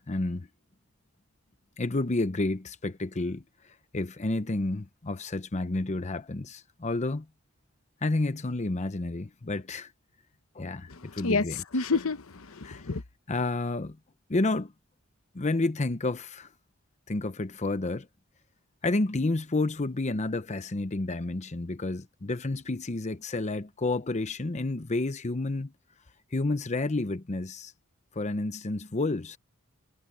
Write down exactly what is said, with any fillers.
And it would be a great spectacle if anything of such magnitude happens. Although I think it's only imaginary, but yeah, it would be great. Yes. Uh, you know, when we think of think of it further, I think team sports would be another fascinating dimension because different species excel at cooperation in ways human humans rarely witness. For an instance, wolves.